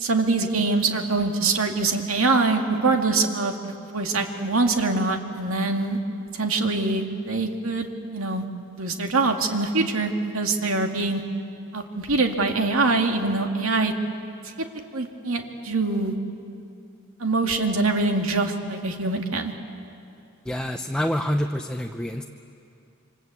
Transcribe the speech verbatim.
Some of these games are going to start using A I regardless of if the voice actor wants it or not, and then potentially they could, you know, lose their jobs in the future because they are being outcompeted by A I, even though A I typically can't do emotions and everything just like a human can. Yes, and I one hundred percent agree.